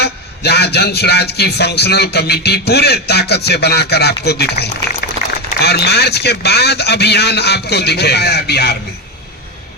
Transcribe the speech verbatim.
जहां जन स्वराज की फंक्शनल कमेटी पूरे ताकत से बनाकर आपको दिखाएंगे और मार्च के बाद अभियान आपको दिखेगा बिहार में।